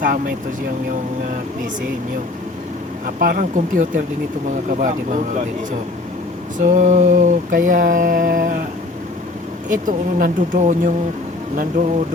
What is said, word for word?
Tama ito yung, yung uh, P C nyo. Uh, parang computer din ito mga kabady, mga kabady. So, so kaya ito nandoon yung nandoon